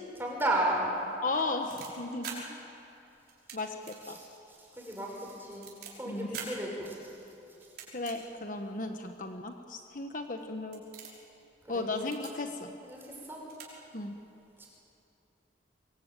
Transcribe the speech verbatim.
정답. 어. 맛있겠다. 그게 맛있지. 어, 이제 미끄러져. 그래, 그러면은 잠깐만 생각을 좀 해볼게. 어, 나 생각했어. 생각했어? 응.